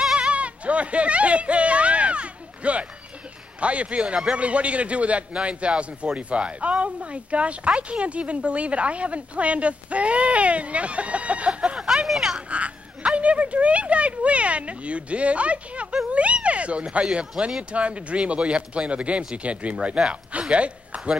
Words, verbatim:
Joyous, yes! Good. How are you feeling now? Beverly, what are you going to do with that nine thousand forty-five? Oh, my gosh. I can't even believe it. I haven't planned a thing. I mean, I, I never dreamed I'd win. You did? I can't believe it. So now you have plenty of time to dream, although you have to play another game, so you can't dream right now. Okay? You want to